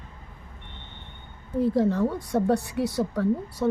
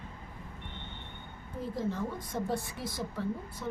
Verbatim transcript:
ಈಗ ನಾವು ಸಬ್ಬಸಿಗೆ ಸೊಪ್ಪನ್ನು ಸ್ವಲ್ಪ